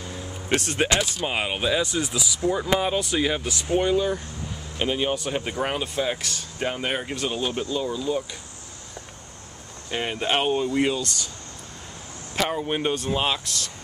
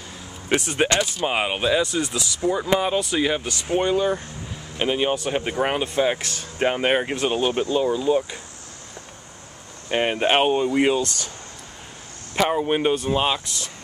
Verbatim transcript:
This is the S model. The S is the sport model, so you have the spoiler, and then you also have the ground effects down there. It gives it a little bit lower look. And the alloy wheels, power windows and locks.